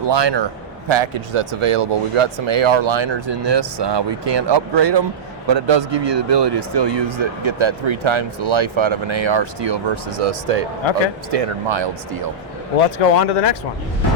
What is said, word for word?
liner package that's available. We've got some A R liners in this. Uh, we can't upgrade them, but it does give you the ability to still use it, get that three times the life out of an A R steel versus a, sta okay. a standard mild steel. Well, let's go on to the next one.